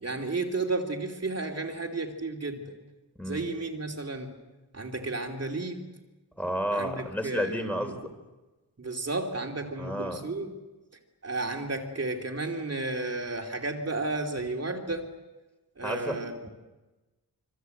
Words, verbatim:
يعني ايه تقدر تجيب فيها اغاني هاديه كتير جدا. زي امم. مين مثلا؟ عندك العندليب، اه، عندك الناس القديمه آه، قصدك. بالظبط، عندك ام اه. كلثوم، آه، عندك آه، كمان آه، حاجات بقى زي ورده. عارفه. آه،